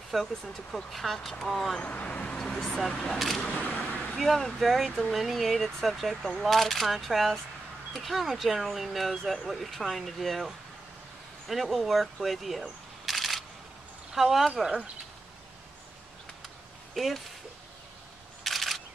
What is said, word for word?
focus and to quote catch on to the subject. If you have a very delineated subject, a lot of contrast, the camera generally knows that what you're trying to do, and it will work with you. However, if